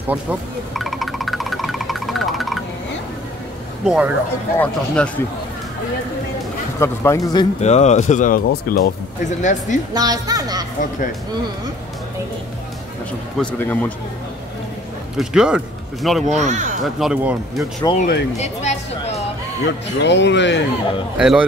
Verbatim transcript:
Top. Boah, Digga. Oh, das ist nasty. Hast du gerade das Bein gesehen? Ja, es ist einfach rausgelaufen. Ist es nasty? Nein, it's not nasty. Okay. Mhm. Ja, schon größere Dinge im Mund. It's good. It's not a worm. That's not a worm. You're trolling. It's vegetable. You're trolling. Ey Leute.